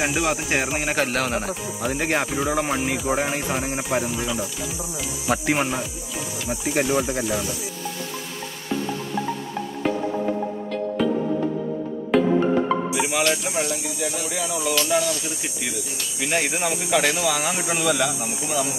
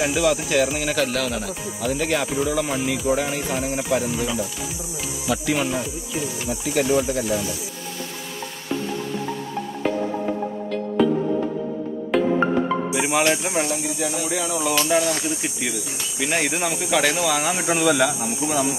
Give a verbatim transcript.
രണ്ട് ഭാഗത്തും ചേർന്ന് ഇങ്ങനെ കല്ലാവുന്നതാണ്. അതിന്റെ ഗ്യാപ്പിലൂടെയുള്ള മണ്ണി കൂടെയാണ് ഈ സാധനം ഇങ്ങനെ പരന്നത്. കണ്ടോ, മട്ടി മണ്ണ്, മട്ടി കല്ല് പോലത്തെ കല്ലാണ്ടോ. പെരുമാളേട്ടനും വെള്ളംകിരി ചേട്ടനും കൂടിയാണ് ഉള്ളതുകൊണ്ടാണ് നമുക്കിത് കിട്ടിയത്. പിന്നെ ഇത് നമുക്ക് കടയിൽ നിന്ന് വാങ്ങാൻ കിട്ടണതല്ല, നമുക്ക്